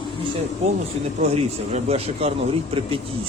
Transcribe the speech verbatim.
Він ще повністю не прогрівся, вже буде шикарно гріти при п'ятдесят.